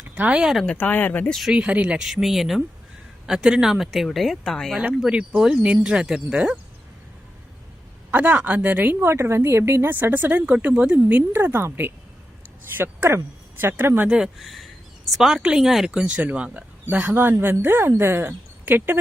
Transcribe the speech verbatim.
தாயார் அங்கே தாயார் வந்து ஸ்ரீஹரி லக்ஷ்மி எனும் திருநாமத்தை உடைய தாயார். வலம்புரி போல் நின்றதிர்ந்து, அதான் அந்த ரெயின் வாட்டர் வந்து எப்படின்னா சடசடன் கொட்டும் போது மின்றதான், அப்படியே சக்கரம் சக்கரம் வந்து ஸ்பார்க்லிங்காக இருக்குன்னு சொல்லுவாங்க. பகவான் வந்து அந்த கெட்ட